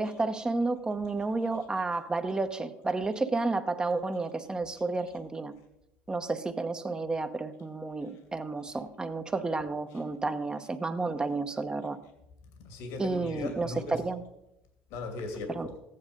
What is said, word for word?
Voy a estar yendo con mi novio a Bariloche. Bariloche queda en la Patagonia, que es en el sur de Argentina. No sé si tenés una idea, pero es muy hermoso. Hay muchos lagos, montañas, es más montañoso, la verdad. Sí que tengo una idea. Y nos estarían... No, no, sí, sí, Perdón.